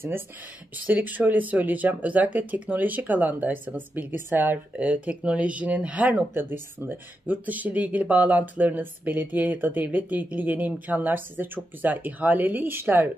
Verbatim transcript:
Üstelik şöyle söyleyeceğim, özellikle teknolojik alandaysanız, bilgisayar, e, teknolojinin her noktasında yurt dışı ile ilgili bağlantılarınız, belediye ya da devletle ilgili yeni imkanlar, size çok güzel ihaleli işler